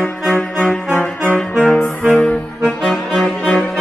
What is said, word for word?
(no speech)